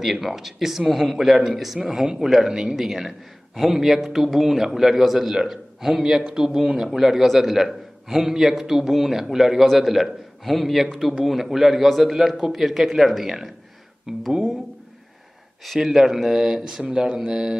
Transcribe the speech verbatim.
deyilmoqchi. Ismuhum ularning ismi, hum ularning degani. Hum yaktubuna ular yozadilar. Hum yaktubuna ular yozadilar. Hum yaktubuna ular yozadilar. Hum yaktubuna ular yozadilar ko'p erkaklar degani. Bu fe'llarni, ismlarni